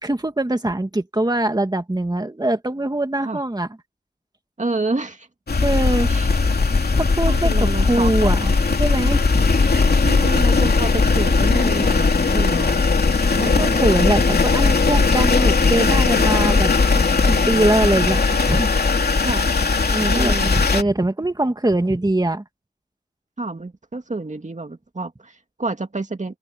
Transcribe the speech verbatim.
คือพูดเป็นภาษาอังกฤษก็ว่าระดับหนึ่งอะเออต้องไปพูดหน้าห้องค่ะอะเออเออถ้าพูดพวกกับครูมันมันพออะใช่ไหมมันมันพอจะฝึกได้ในระดับหนึ่งอยู่มันก็เขินแหละแต่ก็อันพวกตอนนี้แบบเจอหน้ากันมาแบบกี่ปีแล้วอะไรอย่างเงี้ยค่ะอืมเออแต่มันก็มีความเขินอยู่ดีอะค่ะมันก็เขินอยู่ดีแบบกว่ากว่าจะไปแสดง